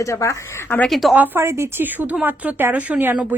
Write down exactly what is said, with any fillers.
যাবা আমরা কিন্তু অফারে দিচ্ছি শুধুমাত্র তেরোশো নিরানব্বই